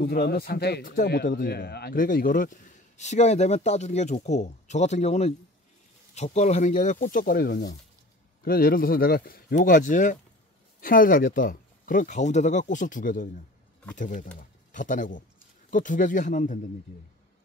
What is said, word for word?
들어가면 상태가 특자가 못 되거든요. 예, 그러니까 이거를 시간이 되면 따주는 게 좋고, 저 같은 경우는 젓갈을 하는 게 아니라 꽃젓갈을 이러냐. 그래서 예를 들어서 내가 요 가지에 하나를 달겠다. 그럼 가운데다가 꽃을 두 개 더 그냥 밑에 부에다가 다 따내고 그 두 개 중에 하나는 된다는 얘기예요.